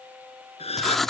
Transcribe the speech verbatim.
(no speech)